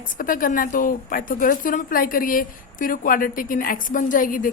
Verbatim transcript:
X पता करना है तो पाइथागोरस थ्योरम अप्लाई करिए, फिर वो क्वाड्रेटिक इन एक्स बन जाएगी।